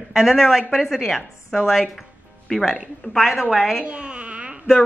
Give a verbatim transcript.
And then they're like, but it's a dance, so like, be ready. By the way, yeah. the